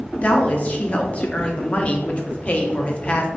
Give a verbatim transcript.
dollars she helped to earn the money which was paid for his passage.